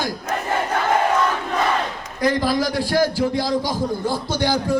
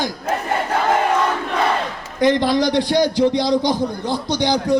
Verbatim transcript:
এই বাংলাদেশে যদি আরো কখনো রক্ত দেওয়ার